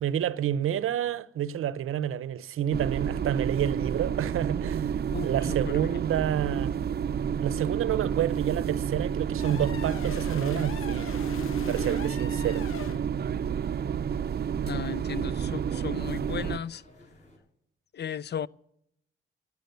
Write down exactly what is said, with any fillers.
Me vi la primera, de hecho la primera me la vi en el cine y también hasta me leí el libro. La segunda, la segunda no me acuerdo y ya la tercera creo que son dos partes, esa no la vi, para serte sincero. Ah, entiendo, son, son muy buenas. Eh, son